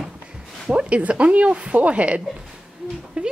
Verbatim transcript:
What is on your forehead? Have you